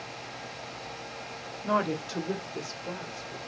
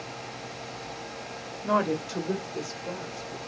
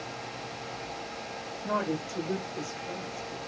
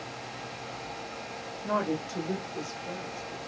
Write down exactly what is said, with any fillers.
Not if to lift this flask.